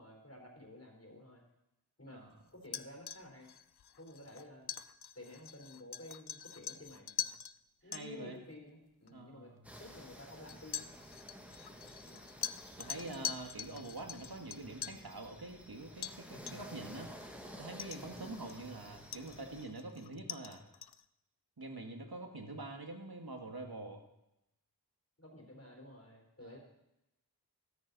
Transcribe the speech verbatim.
Rồi cứ đặt đặt cái vụ để làm vụ thôi. Nhưng mà cốt truyện thực ra nó khá là hay. Chúng mình có thể uh, tìm hiểu thông tin của cái cốt truyện trên mạng. Hay vậy. Phim ừ. Nhưng mà mình người ta không làm phim. Tôi thấy uh, kiểu Overwatch này nó có nhiều cái điểm sáng tạo ở cái kiểu cái, cái, cái góc nhìn đó. Tôi thấy cái game bắn súng hầu như là kiểu người ta chỉ nhìn ở góc nhìn thứ nhất thôi à. Game này nó có góc nhìn thứ ba, nó giống với Marvel Rival. Góc nhìn thứ ba đúng rồi. Tôi